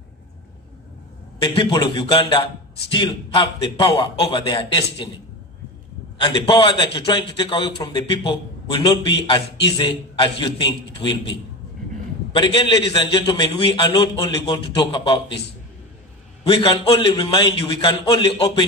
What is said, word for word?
The people of Uganda still have the power over their destiny. And the power that you're trying to take away from the people will not be as easy as you think it will be. But again, ladies and gentlemen, we are not only going to talk about this. We can only remind you, we can only open